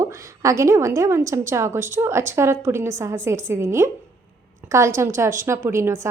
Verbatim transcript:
ಹಾಗೆಯೇ ಒಂದೇ ಒಂದು ಚಮಚ ಆಗೋಷ್ಟು ಅಚ್ಚ ಖಾರದ ಪುಡಿನೂ ಸಹ ಸೇರಿಸಿದ್ದೀನಿ. ಕಾಲು ಚಮಚ ಅರಿಶಿನ ಪುಡಿನೂ ಸಹ